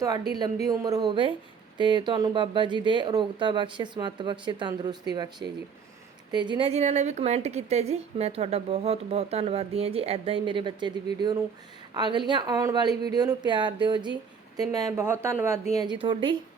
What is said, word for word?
ਤੁਹਾਡੀ ਲੰਬੀ ਉਮਰ ਹੋਵੇ ਤੇ ਤੁਹਾਨੂੰ ਬਾਬਾ ਜੀ ਦੇ ਅਰੋਗਤਾ ਬਖਸ਼ੇ, ਸਮੱਤ ਬਖਸ਼ੇ, ਤੰਦਰੁਸਤੀ ਬਖਸ਼ੇ ਜੀ। ਤੇ ਜਿਨ੍ਹਾਂ ਜਿਨ੍ਹਾਂ ਨੇ ਵੀ ਕਮੈਂਟ ਕੀਤੇ ਜੀ, ਮੈਂ ਤੁਹਾਡਾ ਬਹੁਤ ਬਹੁਤ ਧੰਨਵਾਦੀ ਹਾਂ ਜੀ। ਇੱਦਾਂ ਹੀ ਮੇਰੇ ਬੱਚੇ ਦੀ ਵੀਡੀਓ ਨੂੰ, ਅਗਲੀਆਂ ਆਉਣ ਵਾਲੀ ਵੀਡੀਓ ਨੂੰ ਪਿਆਰ ਦਿਓ ਜੀ, ਤੇ ਮੈਂ ਬਹੁਤ ਧੰਨਵਾਦੀ ਹਾਂ ਜੀ ਤੁਹਾਡੀ।